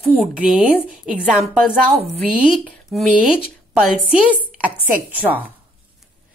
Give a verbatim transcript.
food grains. Examples are wheat, maize, pulses, et cetera.